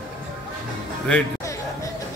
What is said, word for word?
right